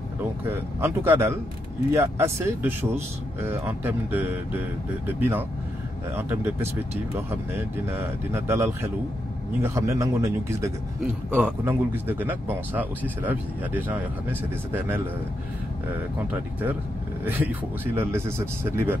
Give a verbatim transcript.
Donc, euh, en tout cas, il y a assez de choses euh, en termes de, de, de, de bilan, euh, en termes de perspective. Lo xamné dina dina dalal xelu ñi nga xamné nangu nañu gis deug. Ku nangul gis deug nak bon ça aussi c'est la vie. Il y a des gens yo xamné c'est des éternels euh, euh, contradicteurs. Euh, il faut aussi leur laisser cette, cette liberté.